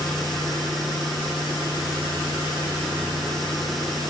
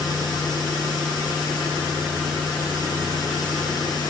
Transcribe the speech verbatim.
(no speech)